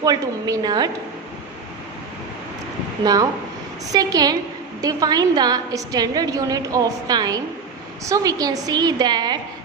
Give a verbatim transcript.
equal to minute. Now second, define the standard unit of time. So we can see that